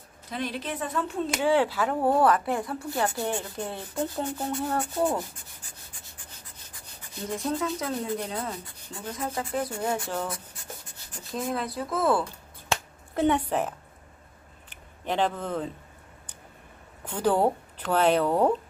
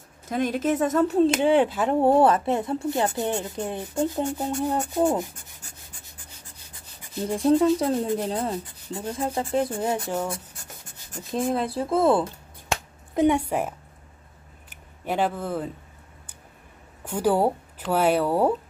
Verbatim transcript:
저는 이렇게 해서 선풍기를 바로 앞에, 선풍기 앞에 이렇게 꽁꽁꽁 해갖고, 이제 생장점 있는 데는 물을 살짝 빼줘야죠. 이렇게 해가지고 끝났어요. 여러분, 구독, 좋아요